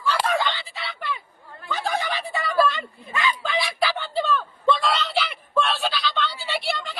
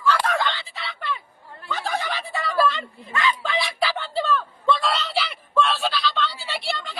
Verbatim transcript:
কত জমা দিতে লাগবে কত জমা দিতে লাগবে একবার একটা বাদ দেব পনেরো হাজার পনেরোশো টাকা বাদ দিতে কি আমরা